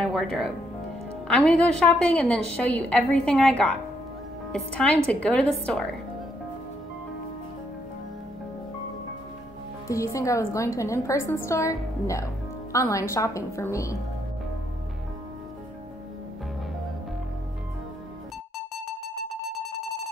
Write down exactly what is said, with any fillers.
my wardrobe. I'm gonna go shopping and then show you everything I got. It's time to go to the store. Did you think I was going to an in-person store? No, online shopping for me.